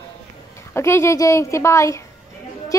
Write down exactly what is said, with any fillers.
Okay, J J, say bye.